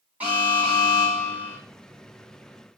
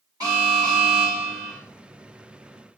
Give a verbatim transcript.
(no speech)